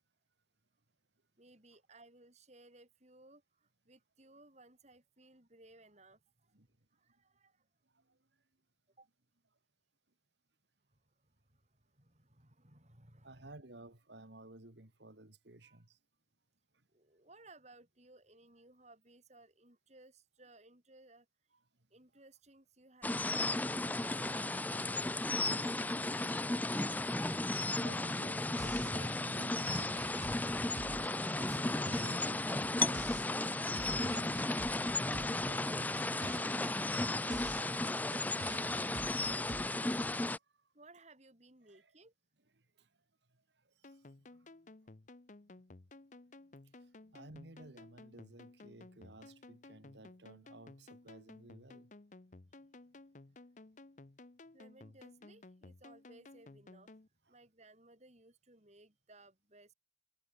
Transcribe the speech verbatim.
Maybe I will share a few with you once I feel brave enough. I had of I am always looking for the inspirations. What about you? Any new hobbies or interest, uh, inter, uh, interestings you have discovered lately? What have you been making? I made a lemon dessert cake last weekend that turned out surprisingly well. Lemon drizzly is always a winner. My grandmother used to make the best.